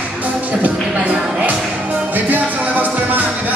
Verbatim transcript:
Le potete ballare. Mi piacciono le vostre mani, dai.